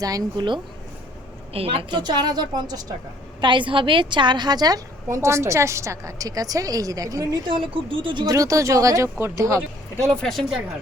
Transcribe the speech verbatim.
ডিজাইনগুলো এই মাত্র চার হাজার পঞ্চাশ টাকা প্রাইস হবে চার হাজার পঞ্চাশ টাকা। ঠিক আছে, এই যে দেখেন নিতে হলে খুব দ্রুত যোগাযোগ দ্রুত যোগাযোগ করতে হবে। এটা হলো ফ্যাশন ট্যাগ হার,